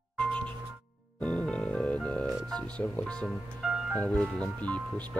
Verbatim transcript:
And uh, let's see, so I have like some kind of weird lumpy perspective.